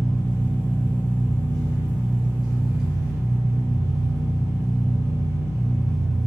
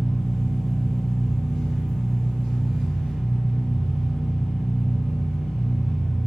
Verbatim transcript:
(no speech)